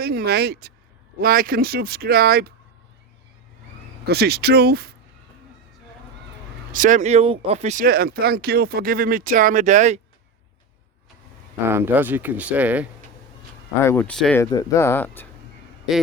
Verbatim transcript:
thing, mate. Like and subscribe. Because it's truth. Same to you, officer, and thank you for giving me time of day. And as you can see, I would say that that